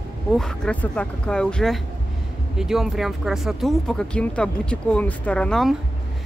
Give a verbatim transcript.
Ух, красота какая уже. Идем прям в красоту по каким-то бутиковым сторонам.